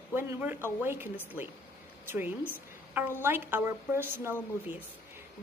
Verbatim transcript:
when we're awake in the sleep. Dreams are like our personal movies.